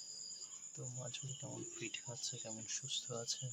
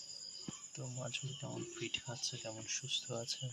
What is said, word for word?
তো মাছগুলো কেমন ফিট খাচ্ছে, কেমন সুস্থ আছে।